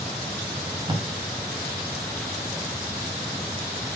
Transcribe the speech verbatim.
(no speech)